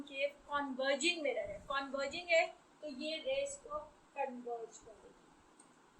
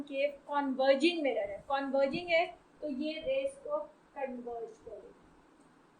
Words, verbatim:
Shape converging mirror है, converging है तो ये रेस को कन्वर्ज करेगी।